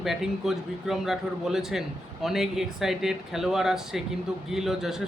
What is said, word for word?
batting coach Vikram Rathore বলেছেন, অনেক excited খেলোয়াড় আসছে, কিন্তু গিল ও যশস্বী